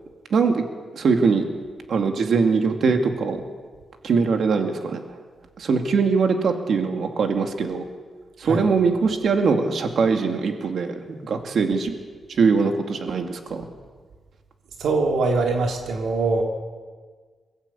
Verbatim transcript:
なんでそういうふうにあの事前に予定とかを決められないんですかね。その急に言われたっていうのは分かりますけど、それも見越してやるのが社会人の一歩で学生にじ重要なことじゃないんですか。そうは言われましても、